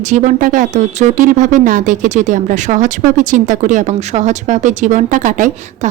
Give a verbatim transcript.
জীবনটাকে এত জটিলভাবে না দেখে যদি আমরা সহজভাবে চিন্তা করি এবং সহজভাবে জীবনটা কাটাই